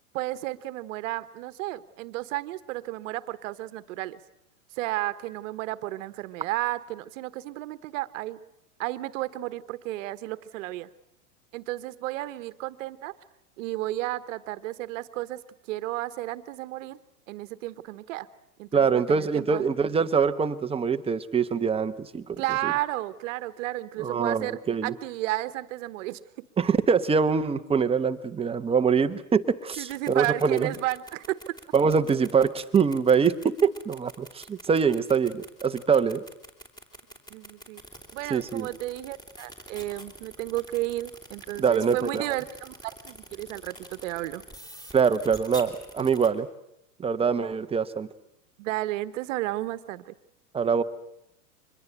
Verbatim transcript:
Puede ser que me muera, no sé, en dos años, pero que me muera por causas naturales. O sea, que no me muera por una enfermedad, que no, sino que simplemente ya ahí, ahí me tuve que morir porque así lo quiso la vida. Entonces voy a vivir contenta y voy a tratar de hacer las cosas que quiero hacer antes de morir en ese tiempo que me queda. Entonces, claro, entonces, entonces, entonces ya al saber cuándo te vas a morir, te despides un día antes y cosas claro, así. Claro, claro, incluso oh, puedo hacer okay. actividades antes de morir. Hacía un funeral antes, mira, me voy a morir. Sí, sí, sí, para ver quiénes van. Vamos a anticipar quién va a ir. No mames. Está bien, está bien, aceptable. ¿eh? Sí, sí, sí. Bueno, sí, como sí. te dije, eh, me tengo que ir, entonces Dale, no fue muy divertido. Si quieres al ratito te hablo. Claro, claro, nada, a mí igual, ¿eh? La verdad me divertí bastante. Dale, entonces hablamos más tarde. Hablamos.